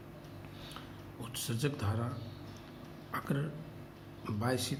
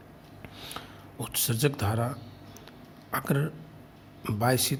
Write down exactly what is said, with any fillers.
उत्सर्जक धारा अगर बाईस